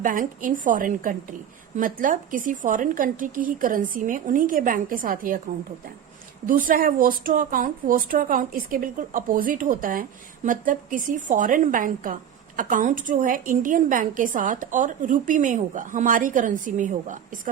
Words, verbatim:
Bank in foreign country, मतलब किसी foreign country की ही करेंसी में उन्हीं के बैंक के साथ ही अकाउंट होता है। दूसरा है वोस्ट्रो अकाउंट। वोस्ट्रो अकाउंट इसके बिल्कुल अपोजिट होता है, मतलब किसी फॉरेन बैंक का अकाउंट जो है इंडियन बैंक के साथ और रूपी में होगा, हमारी करेंसी में होगा। इसका